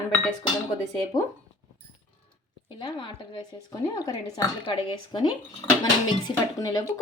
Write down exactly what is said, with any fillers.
పెట్టేసుకుందాం కొద్దిసేపు. ఇలా వాటర్ వేసేసుకొని ఒక రెండు సార్లు కడిగేసుకొని మనం మిక్సీ పట్టుకునే లోపు